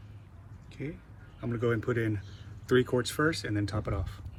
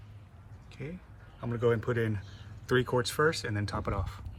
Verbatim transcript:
Okay, I'm gonna go ahead and put in three quarts first and then top it off.